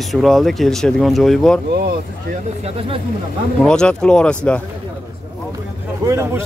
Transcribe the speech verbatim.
So'raldi, kelishadigan joyi bor. Yo'q, siz kelganda suhbatlashmaysizmi bilan? Murojaat qila olasizlar.